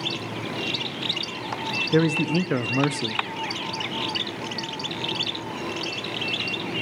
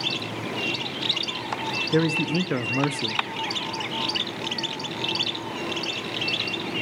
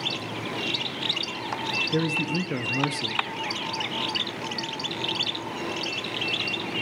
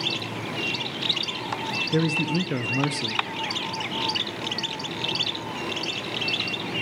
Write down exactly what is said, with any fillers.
There is the Anchor of Mercy.